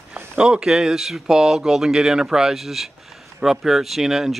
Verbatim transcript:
Okay, this is Paul, Golden Gate Enterprises. We're up here at Cena and